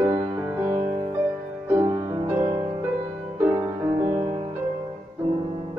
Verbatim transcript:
(no speech)